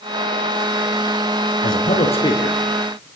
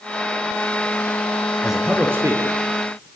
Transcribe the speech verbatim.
As a public speaker